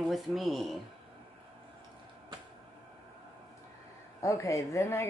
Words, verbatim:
with me. Okay, then I